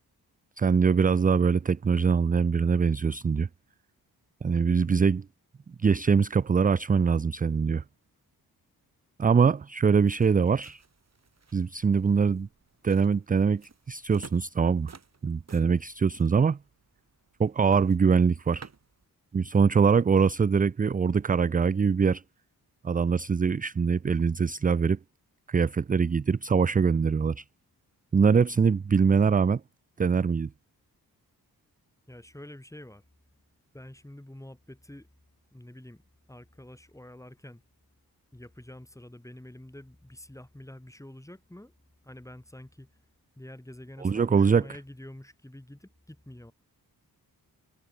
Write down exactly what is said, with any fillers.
Sen diyor biraz daha böyle teknolojiden anlayan birine benziyorsun diyor. Hani biz bize geçeceğimiz kapıları açman lazım senin diyor. Ama şöyle bir şey de var. Biz şimdi bunları deneme, denemek istiyorsunuz, tamam mı? Denemek istiyorsunuz ama çok ağır bir güvenlik var. Sonuç olarak orası direkt bir ordu karargahı gibi bir yer. Adamlar sizi ışınlayıp elinize silah verip kıyafetleri giydirip savaşa gönderiyorlar. Bunların hepsini bilmene rağmen dener miydin? Ya şöyle bir şey var. Ben şimdi bu muhabbeti ne bileyim arkadaş oyalarken yapacağım sırada benim elimde bir silah milah bir şey olacak mı? Hani ben sanki diğer gezegene Olacak savaşmaya olacak. gidiyormuş gibi gidip gitmeyeceğim.